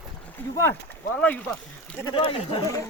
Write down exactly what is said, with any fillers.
Yuvar. Vallahi yuvar. Yuvar.